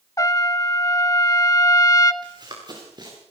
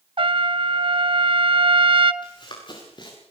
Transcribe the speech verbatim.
(no speech)